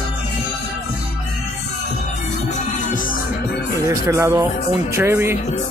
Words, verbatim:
Y de este lado un Chevy.